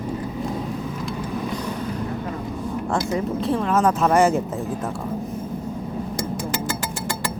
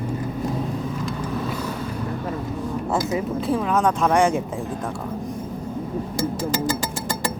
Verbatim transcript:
아, 셀프캠을 하나 달아야겠다, 여기다가.